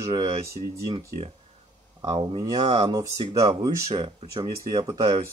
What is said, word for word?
серединки, а у меня оно всегда выше. Причем, если я пытаюсь